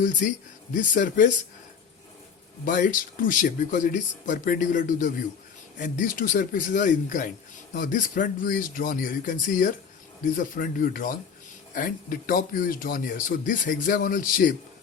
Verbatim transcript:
You will see this surface by its true shape because it is perpendicular to the view, and these two surfaces are inclined. Now this front view is drawn here. You can see here this is a front view drawn, and the top view is drawn here. So this hexagonal shape